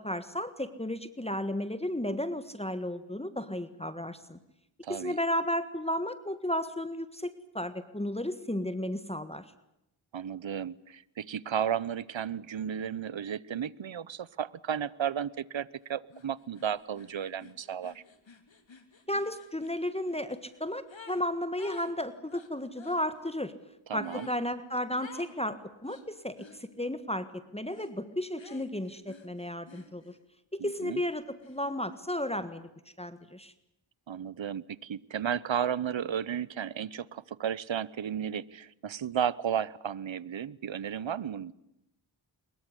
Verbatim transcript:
bakarsan teknolojik ilerlemelerin neden o sırayla olduğunu daha iyi kavrarsın. İkisini Tabii, beraber kullanmak motivasyonunu yüksek tutar ve konuları sindirmeni sağlar. anladım. Peki kavramları kendi cümlelerimle özetlemek mi yoksa farklı kaynaklardan tekrar tekrar okumak mı daha kalıcı öğrenme sağlar? Kendi cümlelerinle açıklamak hem anlamayı hem de akılda kalıcılığı artırır. Farklı Tamam, kaynaklardan tekrar okumak ise eksiklerini fark etmene ve bakış açını genişletmene yardımcı olur. hı İkisini hı, bir arada kullanmaksa öğrenmeni güçlendirir. anladım. Peki temel kavramları öğrenirken en çok kafa karıştıran terimleri nasıl daha kolay anlayabilirim? Bir önerin var mı bunun?